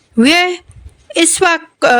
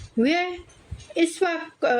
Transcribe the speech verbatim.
वे इस वक्त